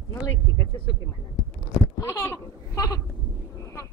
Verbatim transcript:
Налегкі, це що ти мене?